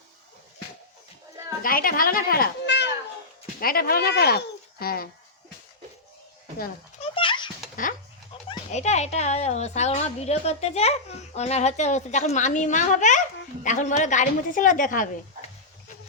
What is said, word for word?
গাড়িটা ভালো না খারাপ? গাড়িটা ভালো না খারাপ? হ্যাঁ চলো। হ্যাঁ এটা এটা সাগর মা ভিডিও করতেছে, ওনার হচ্ছে যখন মামি মা হবে তখন বলে গাড়ি মুছে ছিল দেখাবে।